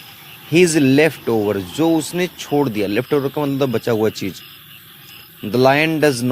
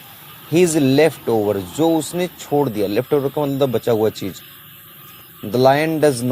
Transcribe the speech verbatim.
His left over, जो उसने छोड़ दिया, left over का मतलब बचा हुआ चीज. The lion does